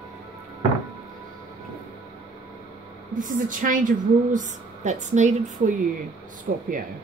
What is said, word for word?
This is a change of rules that's needed for you, Scorpio.